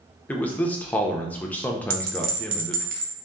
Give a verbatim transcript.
It was this tolerance which sometimes got him into trouble.